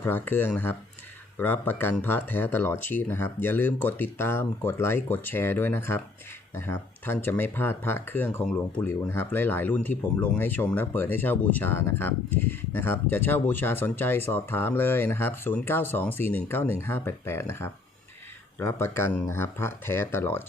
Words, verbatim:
พระเครื่องนะครับรับประกันพระแท้ตลอดชีพนะครับอย่าลืมกดติดตามกดไลค์กดแชร์ด้วยนะครับนะครับท่านจะไม่พลาดพระเครื่องของหลวงปู่หลิวนะครับหลายๆรุ่นที่ผมลงให้ชมและเปิดให้เช่าบูชานะครับนะครับจะเช่าบูชาสนใจสอบถามเลยนะครับศูนย์ เก้า สอง สี่ หนึ่ง เก้า หนึ่ง ห้า แปด แปดนะครับรับประกันนะครับพระแท้ตลอด